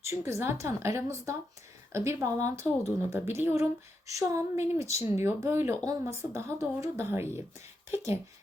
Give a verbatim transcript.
Çünkü zaten aramızda bir bağlantı olduğunu da biliyorum. Şu an benim için diyor böyle olması daha doğru, daha iyi. Peki